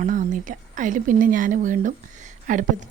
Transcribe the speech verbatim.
മണമൊന്നുമില്ല. അതിൽ പിന്നെ ഞാൻ വീണ്ടും അടുപ്പത്ത്